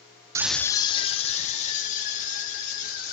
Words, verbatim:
(no speech)